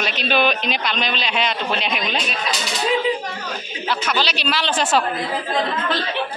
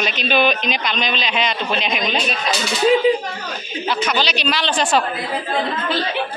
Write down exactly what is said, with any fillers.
কিন্তু এনে পাল মাৰিবলৈ আহে আৰু টোপনীয়া থাকিবলৈ খাবলৈ কিমান লৈছে চক